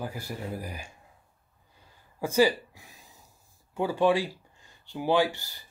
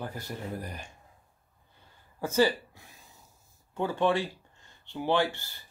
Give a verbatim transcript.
like I said over there. That's it. Porta potty, some wipes,